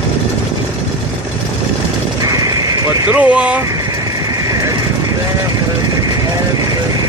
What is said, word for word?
Patroa.